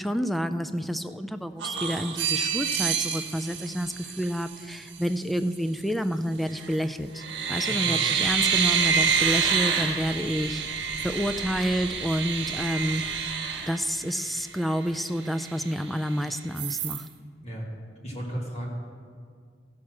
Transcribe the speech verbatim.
schon sagen, dass mich das so unterbewusst wieder in diese Schulzeit zurückversetzt, dass ich dann das Gefühl habe, wenn ich irgendwie einen Fehler mache, dann werde ich belächelt. Weißt du, dann werde ich nicht ernst genommen, dann werde ich belächelt, dann werde ich verurteilt und ähm, das ist, glaube ich, so das, was mir am allermeisten Angst macht. Ja, ich wollte gerade fragen,